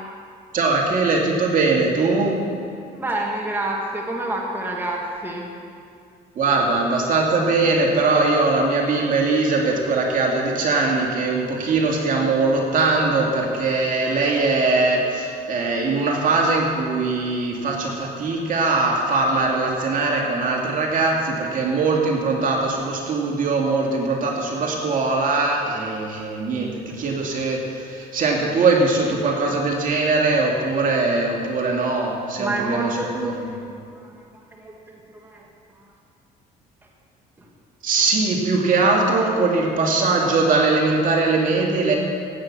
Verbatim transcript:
Ciao Rachele, tutto bene? Tu? Bene, grazie. Come va con i ragazzi? Guarda, abbastanza bene, però io ho la mia bimba Elizabeth, quella che ha dodici anni, che un pochino stiamo lottando perché lei è eh, in una fase in cui faccio fatica a farla relazionare con altri ragazzi perché è molto improntata sullo studio, molto improntata sulla scuola e niente, ti chiedo se, se anche tu hai vissuto qualcosa del genere oppure, oppure no, se è un Ma è problema molto solo tuo. Sì, più che altro con il passaggio dalle elementari alle medie, lei